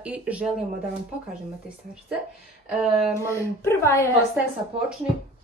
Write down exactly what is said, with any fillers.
i želimo da vam pokažemo te stvarce. Uh, molim, prva je... Hostesa, počni.